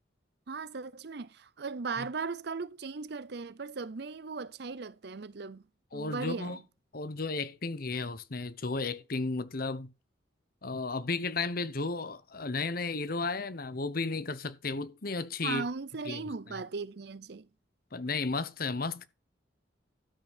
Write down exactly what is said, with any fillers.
हाँ सच में। और बार बार उसका लुक चेंज करते हैं पर सब में ही वो अच्छा ही लगता है, मतलब और जो बढ़िया है। और जो एक्टिंग की है उसने, जो एक्टिंग मतलब अ, अभी के टाइम पे जो नए नए हीरो आए हैं ना, वो भी नहीं कर सकते उतनी अच्छी हाँ उनसे की है नहीं हो उसने। पाती इतनी अच्छी। पर नहीं, मस्त है, मस्त।